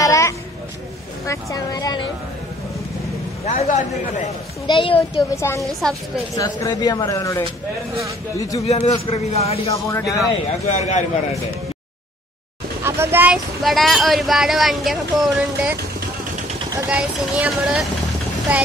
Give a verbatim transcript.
മച്ചാമാരാണ്. എന്റെ YouTube channel subscribe subscribe ചെയ്യാൻ പറയാനോടെ. YouTube channel subscribe ചെയ്ത്. അപ്പൊ ഗൈസ് ഇവിടെ ഒരുപാട് വണ്ടിയൊക്കെ പോകുന്നുണ്ട്. അപ്പൊ ഗൈസ് ഇനി നമ്മള്